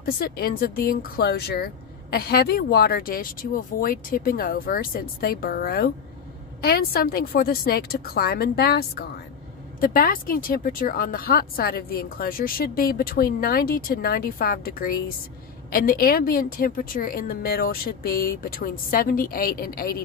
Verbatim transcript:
Opposite ends of the enclosure, a heavy water dish to avoid tipping over since they burrow, and something for the snake to climb and bask on. The basking temperature on the hot side of the enclosure should be between ninety to ninety-five degrees, and the ambient temperature in the middle should be between seventy-eight and eighty